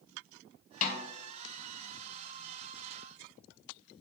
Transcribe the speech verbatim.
(no speech)